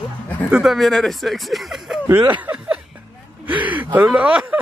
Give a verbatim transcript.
Tú también eres sexy. Mira.